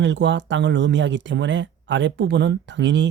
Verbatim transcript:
일과 땅을 의미하기 때문에 아랫부분은 당연히